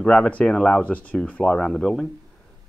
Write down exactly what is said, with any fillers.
gravity and allows us to fly around the building.